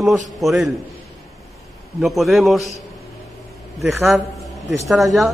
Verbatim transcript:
Por él no podremos dejar de estar allá